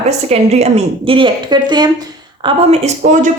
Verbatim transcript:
पे secondary amine ये react करते हैं। अब हम इसको जो